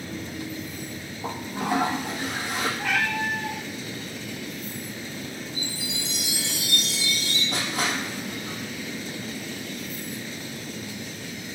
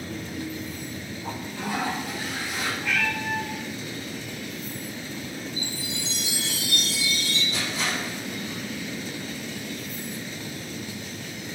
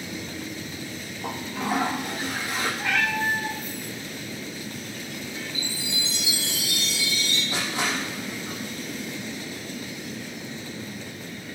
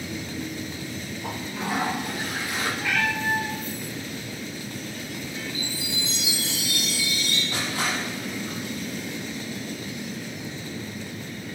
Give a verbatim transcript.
(no speech)